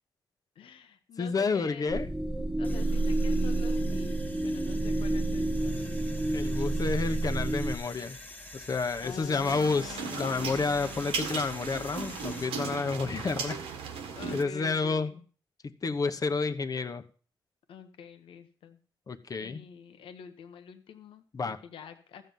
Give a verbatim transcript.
¿Sí No sé sabe por qué, qué? o sea, sí sé que son los buses, pero no sé cuál es el... El bus es el canal de memoria. O sea, eso se llama bus. La Ah, memoria, ponle tú que la memoria RAM, los bits van a la memoria RAM. ok, Ese es algo chiste huesero de ingeniero. ok, listo. Ok, Y el último, el último, va. porque ya ac-